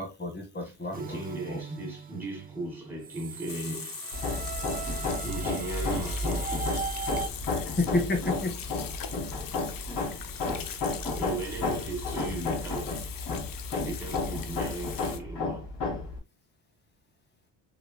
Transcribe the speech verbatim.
for this particular I think yes, call. this this course. I think uh, engineering or something. So whenever they call you with defense engineering, you know,